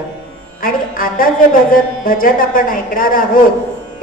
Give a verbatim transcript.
आणि आता जे भजन भजन आपण ऐकणार आहोत